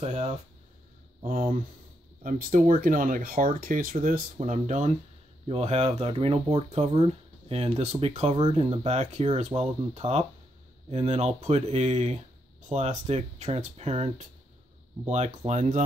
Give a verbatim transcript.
I have. Um, I'm still working on a hard case for this. When I'm done, you'll have the Arduino board covered, and this will be covered in the back here as well as in the top. And then I'll put a plastic transparent black lens on